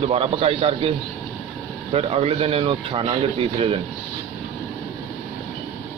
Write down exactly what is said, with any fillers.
दोबारा पकाई करके फिर अगले दिन इन्हू छानांगे तीसरे दिन।